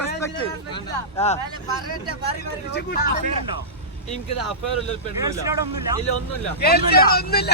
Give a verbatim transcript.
എനിക്ക് അഫയർ ഇല്ല, പെണ്ണില്ല, ഇല്ല, ഒന്നുമില്ല.